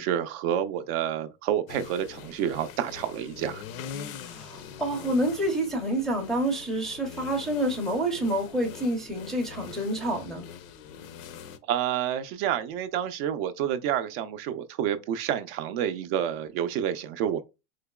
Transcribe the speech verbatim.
是和我的和我配合的程序，然后大吵了一架。哦，我能具体讲一讲当时是发生了什么？为什么会进行这场争吵呢？呃，是这样，因为当时我做的第二个项目是我特别不擅长的一个游戏类型，是我